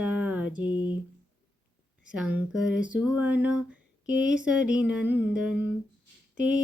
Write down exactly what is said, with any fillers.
साजे। शंकर सुवन केसरी नंदन ते